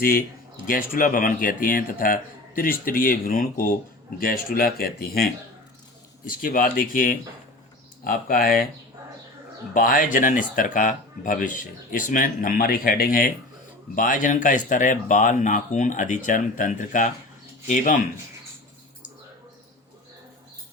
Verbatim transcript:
से गैस्ट्रुला भवन कहते हैं तथा त्रिस्तरीय भ्रूण को गैस्ट्रुला कहते हैं। इसके बाद देखिए आपका है बाह्य जनन स्तर का भविष्य। इसमें नंबर एक हेडिंग है बाह्य जनन का स्तर है बाल, नाखून, अधिचर्म तंत्रिका एवं